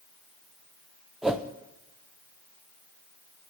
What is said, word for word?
(no speech)